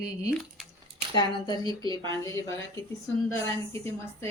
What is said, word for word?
ही त्यानंतर ही क्लिप आणलेली बघा किती सुंदर आणि किती मस्त